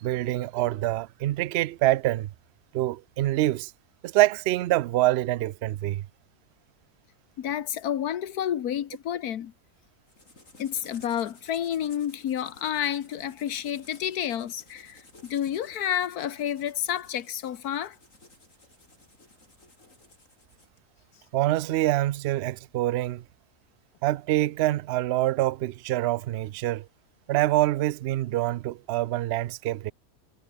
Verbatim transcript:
building or the intricate pattern to in leaves. It's like seeing the world in a different way. That's a wonderful way to put it. It's about training your eye to appreciate the details. Do you have a favorite subject so far? Honestly, I'm still exploring. I've taken a lot of picture of nature, but I've always been drawn to urban landscape.